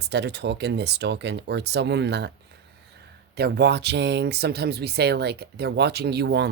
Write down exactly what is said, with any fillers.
instead of talking this talking, or it's someone that they're watching. Sometimes we say like they're watching you on